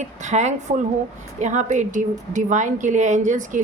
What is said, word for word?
thankful हूँ यहाँ पे डिवाइन के लिए, एंजल्स के